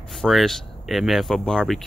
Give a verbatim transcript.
fresh at Mad for Barbecue.